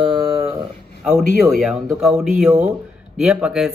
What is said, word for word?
audio ya. Untuk audio dia pakai